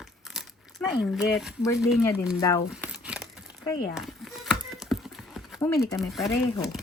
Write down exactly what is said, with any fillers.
Mainggit. Birthday niya din daw. Kaya, bumili kami pareho.